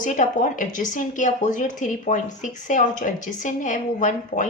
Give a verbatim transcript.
opposite upon adjacent के opposite three point six है और जो एडजेसेंट है वो वन पॉइंट